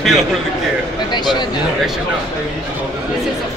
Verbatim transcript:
He don't really care. But they but should know. They should know. This is a